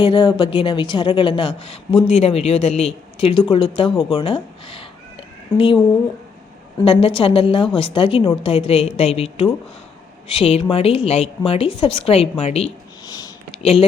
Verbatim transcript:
ಇದರ ಬಗ್ಗೆನ ವಿಚಾರಗಳನ್ನು ಮುಂದಿನ ವಿಡಿಯೋದಲ್ಲಿ ತಿಳಿದುಕೊಳ್ಳುತ್ತಾ ಹೋಗೋಣ. ನೀವು ನನ್ನ ಚಾನಲ್ನ ಹೊಸದಾಗಿ ನೋಡ್ತಾ ಇದ್ದರೆ ದಯವಿಟ್ಟು ಶೇರ್ ಮಾಡಿ, ಲೈಕ್ ಮಾಡಿ, ಸಬ್ಸ್ಕ್ರೈಬ್ ಮಾಡಿ. ಎಲ್ಲ